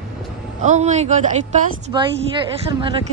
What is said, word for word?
Oh my god, I passed by here آخر مرة